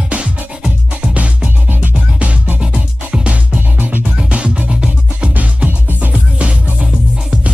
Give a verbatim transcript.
(no speech)